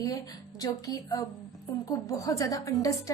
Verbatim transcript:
जो कि उनको बहुत ज़्यादा अंडरस्टैंड